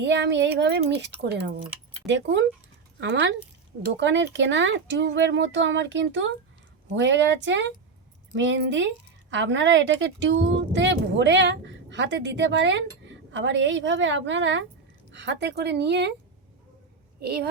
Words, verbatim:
দিয়ে আমি এইভাবে মিক্সড করে নেব। দেখুন আমার দোকানের কেনা টিউবের মতো আমার কিন্তু হয়ে গেছে মেহেন্দি। আপনারা এটাকে টিউবতে ভরে হাতে দিতে পারেন, আবার এইভাবে আপনারা হাতে করে নিয়ে এইভাবে